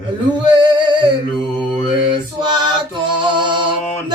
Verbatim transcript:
Loué, loué soit ton